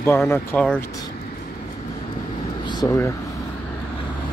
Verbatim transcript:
Klarna card. So yeah.